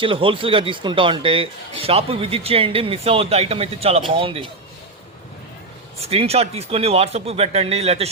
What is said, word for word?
హోల్సేల్గా తీసుకుంటా అంటే షాపు విజిట్ చేయండి, మిస్ అవ్వద్దు. ఐటమ్ అయితే చాలా బాగుంది. స్క్రీన్ షాట్ తీసుకొని వాట్సాప్ పెట్టండి, లేకపోతే